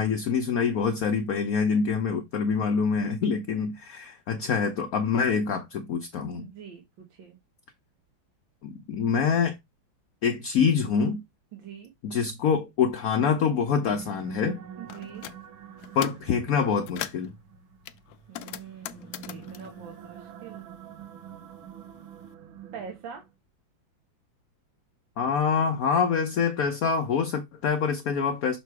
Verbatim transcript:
ये सुनी सुनाई बहुत सारी पहेलियां हैं जिनके हमें उत्तर भी मालूम है लेकिन अच्छा है, तो अब मैं एक आपसे पूछता हूँ। जी पूछिए। मैं एक चीज हूँ जी। जिसको उठाना तो बहुत आसान है जी। पर फेंकना बहुत मुश्किल। हम्म, देखना बहुत मुश्किल। पैसा। हाँ हाँ, वैसे पैसा हो सकता है, पर इसका जवाब पैसा